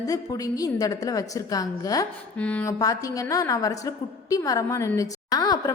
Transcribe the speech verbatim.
வந்து பிடுங்கி இந்த இடத்துல வச்சுருக்காங்க. பார்த்தீங்கன்னா நான் வரச்சில குட்டி மரமாக நின்றுச்சு. அப்புறம்